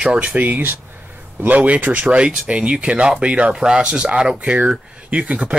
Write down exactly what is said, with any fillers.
charge fees, low interest rates, and you cannot beat our prices. I don't care. You can compare